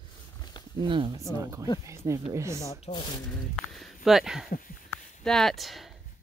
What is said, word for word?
No, it's oh. not going to be. It never is. You're not talking to me. But that